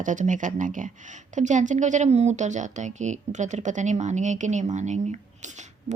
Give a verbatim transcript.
था तुम्हें करना क्या है। तब जैनसन का बेचारा मुंह उतर जाता है कि ब्रदर पता नहीं मानेंगे कि नहीं मानेंगे।